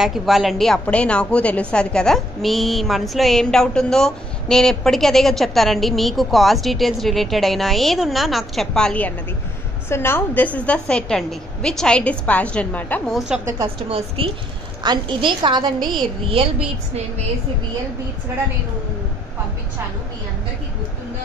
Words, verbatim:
ఇవ్వాలండి, అప్పుడే నాకు తెలుస్తుంది కదా. మీ మనసులో ఏం డౌట్ ఉందో నేను ఎప్పటికీ అదే చెప్తానండి. మీకు కాస్ట్ డీటెయిల్స్ రిలేటెడ్ అయినా ఏది ఉన్నా నాకు చెప్పాలి అన్నది. So now this is the set అండి విచ్ ఐ డిస్పాచ్డ్ అనమాట మోస్ట్ ఆఫ్ ద కస్టమర్స్కి. అండ్ ఇదే కాదండి, రియల్ బీట్స్ నేను వేసి రియల్ బీట్స్ కూడా నేను పంపించాను. మీ అందరికీ గుర్తుందో